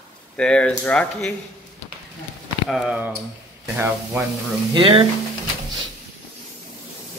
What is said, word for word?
There's Rocky. Um, they have one room here.